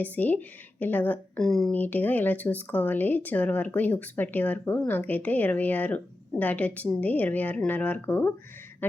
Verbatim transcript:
వేసి ఇలాగ నీట్గా ఇలా చూసుకోవాలి చివరి వరకు హుక్స్ పట్టే వరకు. నాకైతే ఇరవై ఆరు దాటి వచ్చింది, ఇరవై ఆరున్నర వరకు.